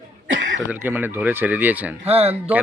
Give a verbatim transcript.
তাদেরকে মানে ধরে ছেড়ে দিয়েছেন? হ্যাঁ।